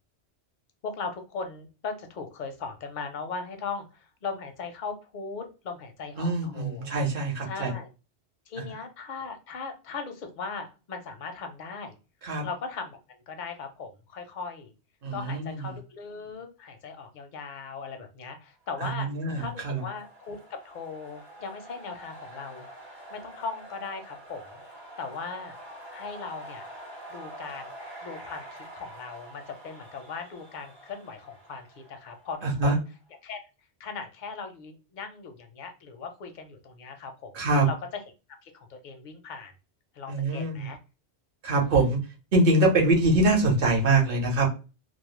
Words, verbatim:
พวกเราทุกคนก็จะถูกเคยสอนกันมาเนาะว่าให้ท่องลมหายใจเข้าพุท ลมหายใจออกโท อืม ๆ ใช่ ๆ ครับ ใชใช่ ่ ทีเนี้ย ถ้า ถ้า ถ้ารู้สึกว่ามันสามารถทำได้ ครับ เราก็ทำแบบนั้นก็ได้ครับผม ค่อย อืๆ ก็หายใจเข้าม ลึก ๆ หายใจออกยาว ๆ อะไรแบบเนี้ย แต่อวา ่าถ้ารูค้สึกว่ารับ พุทกับโทยังไม่ใช่แนวทางของเรา ไม่ต้องท่องก็ได้ครับผม แต่ว่าให้เราเนี่ยดูการ ดูความคิดของเรา มันจะเป็นเหมือนกับว่าดูการเคลื่อนไหวของความคิดอะครับ พออทุะฮกคน ะ อย่างแค่ ขนาดแค่เรายืน นั่งอยู่อย่างเงี้ย หรือว่าคุยกันอยู่ตรงเนี้ยครับผม ครับ เราก็จะเห็นความคิดของตัวเองวิ่งผ่าน ลอองืสังเกตม ไหม? ครับผม จริง ๆ ก็เป็นวิธีที่น่าสนใจมากเลยนะครับ